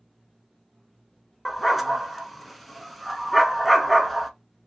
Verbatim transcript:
(no speech)